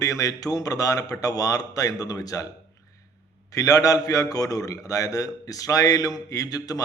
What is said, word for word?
ചെയ്യുന്ന ഏറ്റവും പ്രധാനപ്പെട്ട വാർത്ത എന്തെന്ന് വെച്ചാൽ ഫിലാഡൽഫിയ കോറിഡോറിൽ, അതായത് ഇസ്രായേലും ഈജിപ്തും